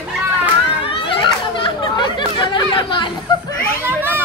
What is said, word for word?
Walang laman.